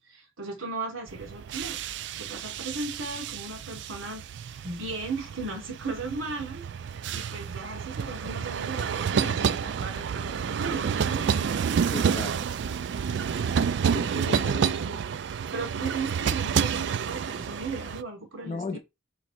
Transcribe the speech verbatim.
Entonces tú no vas a decir eso al primero. Tú te vas a presentar como una persona bien, que no hace cosas malas, y pues ya así se va a Pero tú tienes que ser una persona ideal o algo por el no, estilo.